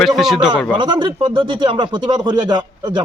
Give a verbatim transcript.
পেশ নিষিদ্ধ করবা। গণতান্ত্রিক পদ্ধতিতে আমরা প্রতিবাদ করিয়া যাব।